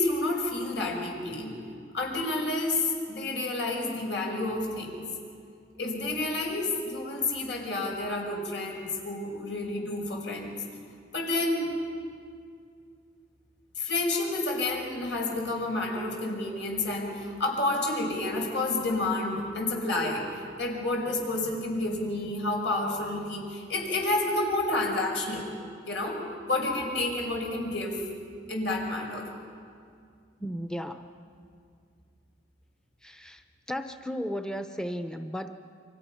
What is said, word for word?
do not feel that deeply until unless they realize the value of things. If they realize, you will see that yeah, there are good friends who really do for friends. But then friendship is again has become a matter of convenience and opportunity, and of course demand and supply. That what this person can give me, how powerful he. It, it has become more transactional, you know, what you can take and what you can give in that matter. Mm, yeah, that's true what you are saying, but